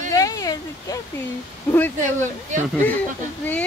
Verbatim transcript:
Veio, você quer, filho? Você